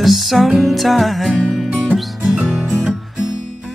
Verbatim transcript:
Sometimes